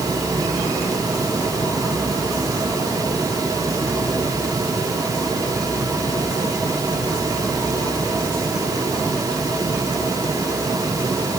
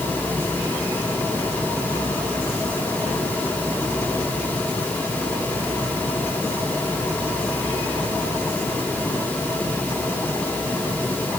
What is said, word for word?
(no speech)